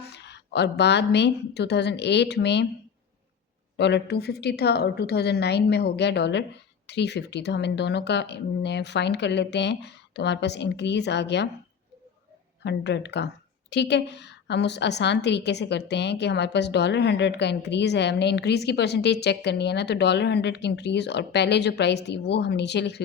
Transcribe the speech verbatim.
और बाद में दो हज़ार आठ में डॉलर टू फिफ्टी था और दो हज़ार नौ में हो गया डॉलर थ्री फिफ्टी। तो हम इन दोनों का फाइंड कर लेते हैं। तो हमारे पास इंक्रीज़ आ गया हंड्रेड का। ठीक है, हम उस आसान तरीके से करते हैं कि हमारे पास डॉलर हंड्रेड का इंक्रीज़ है, हमने इंक्रीज़ की परसेंटेज चेक करनी है ना, तो डॉलर हंड्रेड की इंक्रीज़ और पहले जो प्राइस थी वो हम नीचे लिख